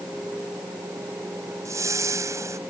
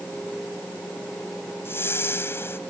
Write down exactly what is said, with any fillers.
(no speech)